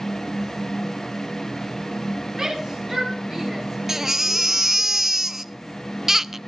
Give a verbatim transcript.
Mister Venus.